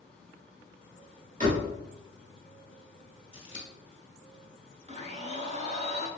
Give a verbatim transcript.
(no speech)